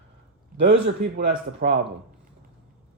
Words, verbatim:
Those are people that's the problem.